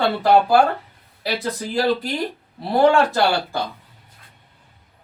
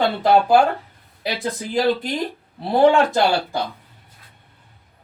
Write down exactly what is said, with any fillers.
तन्यता पर H C L की मोलर चालकता।